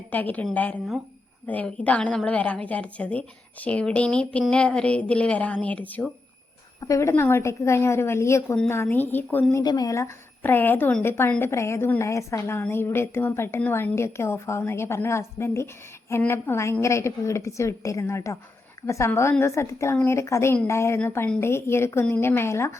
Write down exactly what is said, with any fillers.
സെറ്റാക്കിയിട്ടുണ്ടായിരുന്നു. ഇതാണ് നമ്മൾ വരാൻ വിചാരിച്ചത്. പക്ഷേ ഇവിടെ ഇനി പിന്നെ ഒരു ഇതിൽ വരാമെന്ന് വിചാരിച്ചു. അപ്പോൾ ഇവിടെ നിന്ന് അങ്ങോട്ടേക്ക് കഴിഞ്ഞാൽ ഒരു വലിയ കുന്നാണ്. ഈ കുന്നിൻ്റെ മേലെ പ്രേതമുണ്ട്. പണ്ട് പ്രേതം ഉണ്ടായ സ്ഥലമാണ്. ഇവിടെ എത്തുമ്പോൾ പെട്ടെന്ന് വണ്ടിയൊക്കെ ഓഫാവുന്നൊക്കെ പറഞ്ഞ ഹസ്ബൻഡ് എന്നെ ഭയങ്കരമായിട്ട് പീഡിപ്പിച്ച് വിട്ടിരുന്നു കേട്ടോ. അപ്പോൾ സംഭവം എന്തോ സത്യത്തിൽ അങ്ങനെ ഒരു കഥ ഉണ്ടായിരുന്നു. പണ്ട് ഈ ഒരു കുന്നിൻ്റെ മേലെ